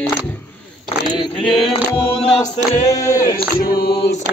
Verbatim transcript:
И к нему навстречу